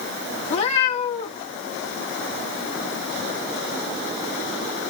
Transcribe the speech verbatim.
(no speech)